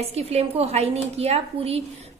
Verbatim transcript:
gas की flame को high नहीं किया, पूरी